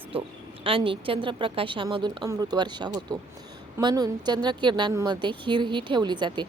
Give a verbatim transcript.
असतो आणि चंद्रप्रकाशामधून अमृतवर्षा होतो. म्हणून चंद्रकिरणांमध्ये खीर ही ठेवली जाते.